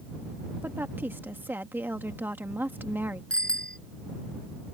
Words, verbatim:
But Baptista said the elder daughter must marry.